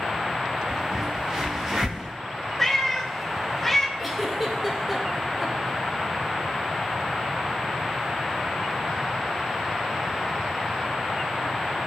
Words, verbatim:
(no speech)